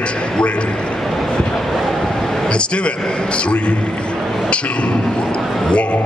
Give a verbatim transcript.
Ready. Let's do it. Three, two, one.